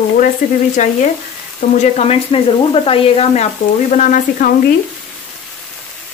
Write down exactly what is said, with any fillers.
वो रेसिपी भी चाहिए तो मुझे कमेंट्स में ज़रूर बताइएगा, मैं आपको वो भी बनाना सिखाऊंगी।